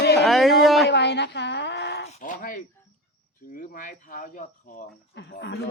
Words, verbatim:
ไอ้ยาไวๆนะคะขอให้ถือไม้เท้ายอดทอง